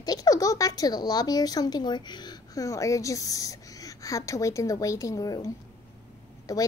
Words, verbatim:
I think you'll go back to the lobby or something, or, or you just have to wait in the waiting room. The wait